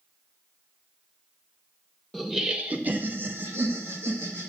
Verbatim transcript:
(no speech)